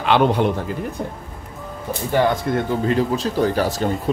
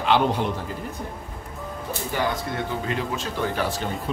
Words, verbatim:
আরও ভালো থাকে। ঠিক আছে, এটা আজকে যেহেতু ভিডিও করছি তো এটা আজকে আমি